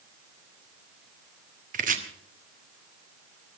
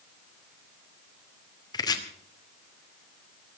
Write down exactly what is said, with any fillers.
(no speech)